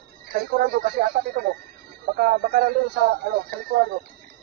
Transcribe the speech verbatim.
Sa likuran bro, kasi apat ito bro. Baka, baka nandun sa, ano, sa likuran bro.